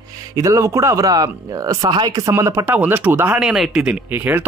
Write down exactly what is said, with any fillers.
ಇದೆಲ್ಲವೂ ಕೂಡ ಅವರ ಸಹಾಯಕ್ಕೆ ಸಂಬಂಧಪಟ್ಟ ಒಂದಷ್ಟು ಉದಾಹರಣೆಯನ್ನು ಇಟ್ಟಿದ್ದೀನಿ. ಈಗ ಹೇಳ್ತಾ